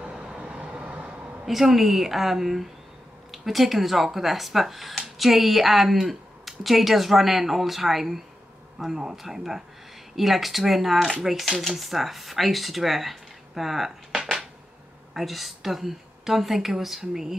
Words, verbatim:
It's only, um, we're taking the dog with us, but Jay, um, Jay does run in all the time. Well, not all the time, but he likes doing uh, races and stuff. I used to do it, but I just don't, don't think it was for me.